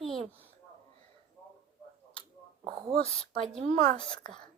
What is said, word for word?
Господи, маска.